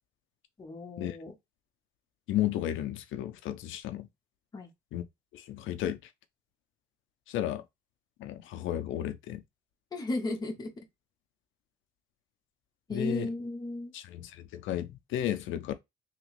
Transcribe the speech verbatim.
で、おー。妹がいるんですけど、ふたつ下のはい。妹と一緒に買いたいって言って。そしたら、あの母親が折れて、えで、ー、一緒に連れて帰って、それから